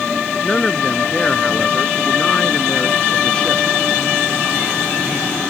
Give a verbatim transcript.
None of them dare, however, to deny the merits of the ship.